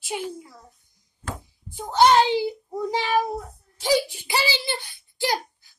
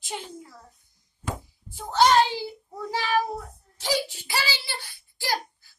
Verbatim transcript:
channel. So I will now teach Kevin to